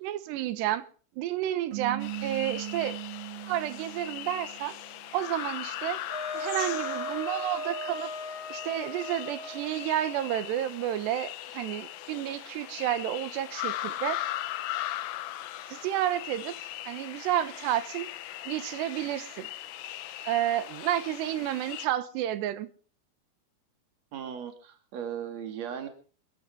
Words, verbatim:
gezmeyeceğim, dinleneceğim, eee, işte ara gezerim dersen o zaman işte herhangi bir bungalovda kalıp işte Rize'deki yaylaları böyle hani günde iki üç yayla olacak şekilde ziyaret edip hani güzel bir tatil geçirebilirsin. Ee, merkeze inmemeni tavsiye ederim. Hmm, e, yani